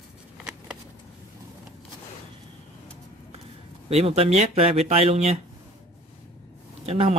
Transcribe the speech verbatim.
Bị một tam giác ra bị tay luôn nha, chứ nó không